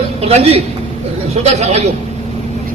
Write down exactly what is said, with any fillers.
प्रधान जी, श्रोता भाइयों,